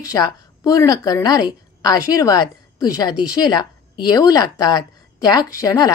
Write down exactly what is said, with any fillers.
इच्छा पूर्ण करणारे आशीर्वाद तुझ्या दिशेला येऊ लागतात. त्या क्षणाला